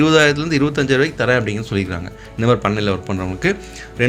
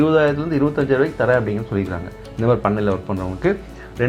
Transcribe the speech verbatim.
இருபதாயிரத்துலேருந்து இருபத்தஞ்சாயிரம் ரூபாய்க்கு தரேன் அப்படிங்கிற சொல்லியிருக்காங்க இந்த மாதிரி பண்ணையில் ஒர்க் பண்ணுறவங்களுக்கு.